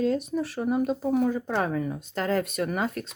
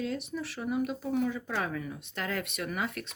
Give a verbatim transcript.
Інтересно, що нам допоможе правильно. Старе все нафіг